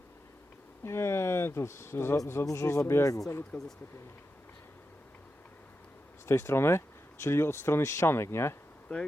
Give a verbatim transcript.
Nie, to, to za, za dużo zabiegów. Z tej strony? Czyli od strony ścianek, nie? Tak.